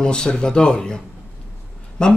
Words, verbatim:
un osservatorio.